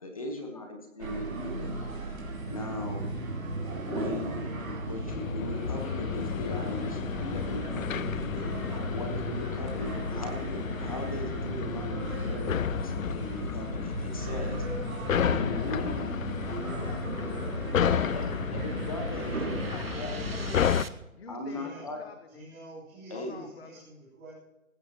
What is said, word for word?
The Israelites didn't believe that. Now, when when you when you come against the guys that that want to become, how do you how does Deuteronomy thirty explain becoming? It says, and we and we and if God can do it like that, You I'm not. saying, Ar- you know, key, hold on, brother.